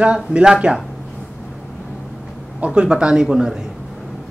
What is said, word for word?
मिला क्या और कुछ बताने को न रहे।